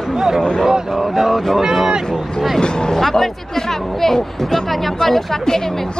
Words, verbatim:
A ver si te rapé, lo caña para los A T M.